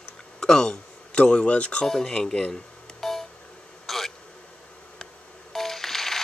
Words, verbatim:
Oh, though it was Copenhagen.